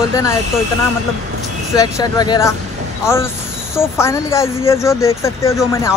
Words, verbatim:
बोलते ना, एक तो इतना मतलब स्वेट शर्ट वगैरह। और सो फाइनली गाइस ये जो देख सकते हो जो मैंने